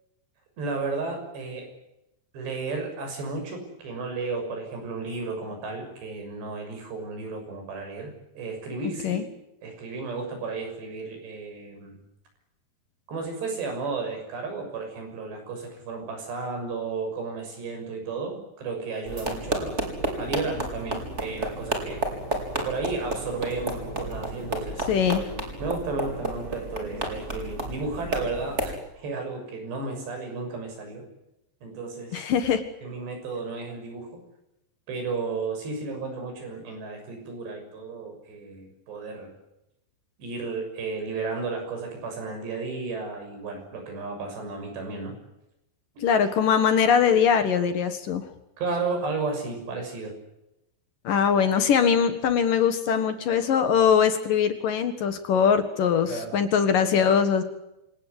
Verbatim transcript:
La verdad, eh, leer hace mucho que no leo, por ejemplo, un libro como tal, que no elijo un libro como para leer. Eh, escribir Ok, sí, escribir me gusta por ahí escribir eh, como si fuese a modo de descargo, por ejemplo, las cosas que fueron pasando, cómo me siento y todo. Creo que ayuda mucho a, a liberarnos también de las cosas que, que por ahí absorbemos y cosas así. Entonces, sí. me gusta, me gusta, me gusta esto de, de escribir. Dibujar, la verdad, es algo que no me sale y nunca me salió. Entonces, que mi método no es el dibujo. Pero sí, sí lo encuentro mucho en, en la escritura y todo, eh, poder ir eh, liberando las cosas que pasan en el día a día y bueno, lo que me va pasando a mí también, ¿no? Claro, como a manera de diario, dirías tú. Claro, algo así, parecido. Ah, bueno, sí, a mí también me gusta mucho eso, o escribir cuentos cortos, Claro. cuentos graciosos.